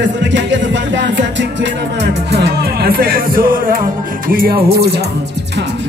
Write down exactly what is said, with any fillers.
So I can't get up and dance and think to a man. I say for so long, we are hold on.